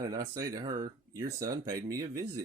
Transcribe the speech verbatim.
And I say to her, your son paid me a visit.